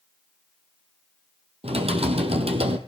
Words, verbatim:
(no speech)